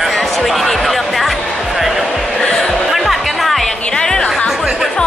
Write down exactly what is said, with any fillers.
ชีวิตดีๆที่เลือกได้มันผัดกันถ่ายอย่างนี้ได้ด้วยเหรอคะคุณผู้ช